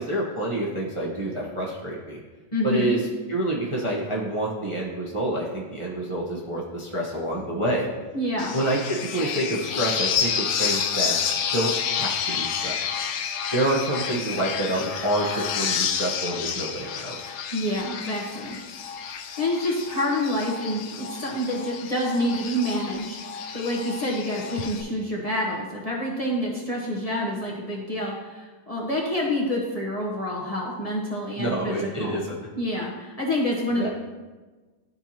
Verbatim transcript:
There are plenty of things I do that frustrate me, but it Mhm. is purely because I I want the end result. I think the end result is worth the stress along the way. Yeah. When I typically think of stress, I think of things that don't have to be stressful. There are some things in life that are are just going to be stressful and there's no way around it. Yeah, exactly. And it's just part of life, and it's something that just does need to be managed. But like you said, you gotta pick and choose your battles. If everything that stresses you out is like a big deal, well, that can't be good for your overall health, mental and No, it it physical. isn't. Yeah, I think that's one of Yeah. the